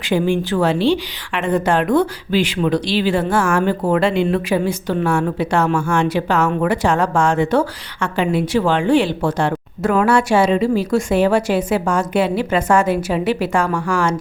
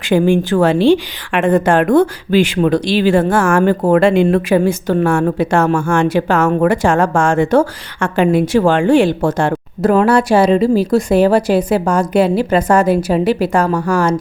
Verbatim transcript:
క్షమించు అని అడుగుతాడు భీష్ముడు. ఈ విధంగా ఆమె కూడా నిన్ను క్షమిస్తున్నాను పితామహ అని చెప్పి ఆమె కూడా చాలా బాధతో అక్కడి నుంచి వాళ్ళు వెళ్ళిపోతారు. ద్రోణాచార్యుడు మీకు సేవ చేసే భాగ్యాన్ని ప్రసాదించండి పితామహ అని